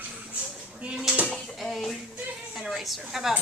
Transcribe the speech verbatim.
You need a an eraser. How about